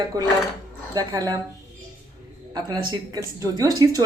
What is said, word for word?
করলাম, দেখালাম। আপনারা শীতকাল, যদিও শীত